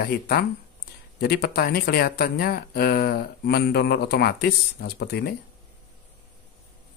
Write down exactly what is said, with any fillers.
hitam. Jadi peta ini kelihatannya e, mendownload otomatis. Nah, seperti ini.